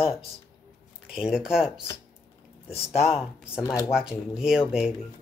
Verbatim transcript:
Cups. King of Cups. The Star. Somebody watching you heal, baby.